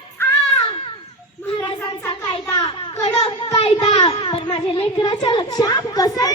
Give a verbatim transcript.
महाराजांचा कायदा कडक कायदा, पण माझ्या लेकराच्या लक्षात कसं